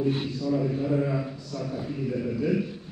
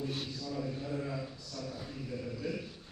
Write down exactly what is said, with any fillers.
İnsanlar sa kafili de